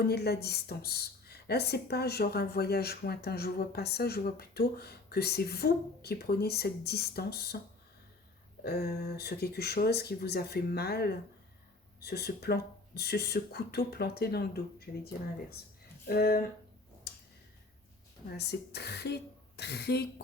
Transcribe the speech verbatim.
prenez de la distance. Là, c'est pas genre un voyage lointain. Je vois pas ça. Je vois plutôt que c'est vous qui prenez cette distance euh, sur quelque chose qui vous a fait mal, sur ce, plan, sur ce couteau planté dans le dos. J'allais dire l'inverse. Euh, voilà, c'est très, très